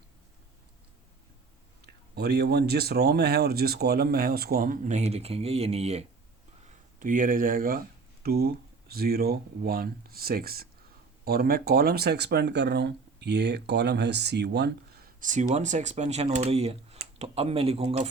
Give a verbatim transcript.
और ये वन जिस रो में है और जिस कॉलम में है उसको हम नहीं लिखेंगे, ये नहीं ये, तो ये रह जाएगा टू ज़ीरो वन सिक्स। और मैं कॉलम से एक्सपेंड कर रहा हूँ, ये कॉलम है सी वन, सी वन से एक्सपेंशन हो रही है, तो अब मैं लिखूँगा